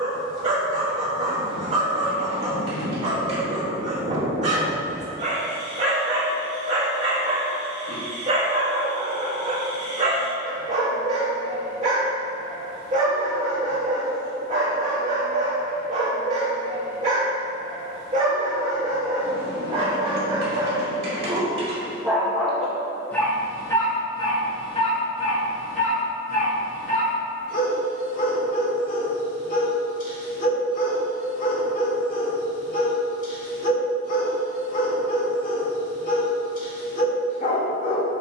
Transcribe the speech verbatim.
(no speech)